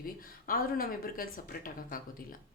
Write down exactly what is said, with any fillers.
ಆದರೂ ನಮ್ಮಿಬ್ಬರ ಕೈಲಿ ಸಪ್ರೇಟ್ ಆಗೋಕ್ಕಾಗೋದಿಲ್ಲ.